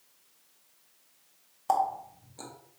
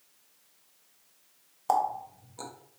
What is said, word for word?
(no speech)